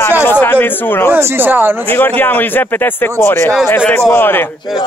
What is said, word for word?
non lo sa nessuno. Non si sa, non ricordiamo Giuseppe, testa e cuore, testa e cuore.